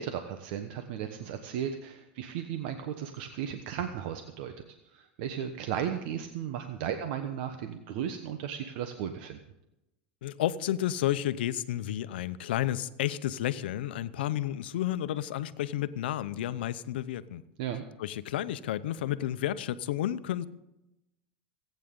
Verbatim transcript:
Älterer Patient hat mir letztens erzählt, wie viel ihm ein kurzes Gespräch im Krankenhaus bedeutet. Welche kleinen Gesten machen deiner Meinung nach den größten Unterschied für das Wohlbefinden? Oft sind es solche Gesten wie ein kleines, echtes Lächeln, ein paar Minuten zuhören oder das Ansprechen mit Namen, die am meisten bewirken. Ja. Solche Kleinigkeiten vermitteln Wertschätzung und können